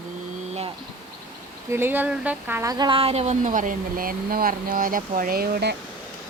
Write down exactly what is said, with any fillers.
നല്ല കിളികളുടെ കളകളാരവെന്ന് പറയുന്നില്ലേ എന്ന് പറഞ്ഞ പോലെ പുഴയുടെ